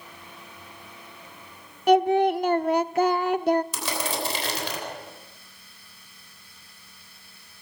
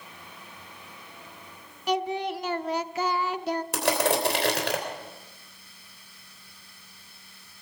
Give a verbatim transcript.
avocado.